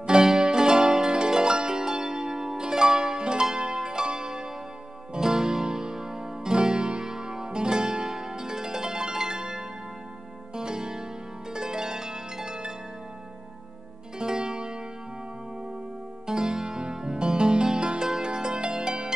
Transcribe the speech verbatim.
(no speech)